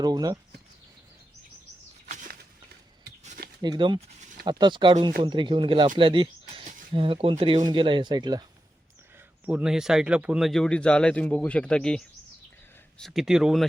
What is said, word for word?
रोवणं एकदम आताच काढून कोणतरी घेऊन गेला, आपल्या आधी कोणतरी येऊन गेला ह्या साईडला. पूर्ण हे साईडला पूर्ण जेवढी जाळ आहे तुम्ही बघू शकता की किती रोवणं